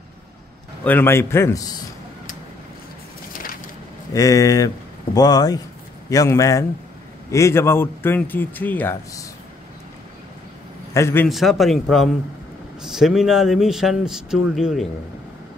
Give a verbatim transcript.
Well, my friends, a boy, young man, age about twenty-three years, has been suffering from seminal emission stool during.